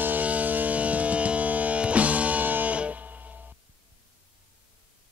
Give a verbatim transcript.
(no speech)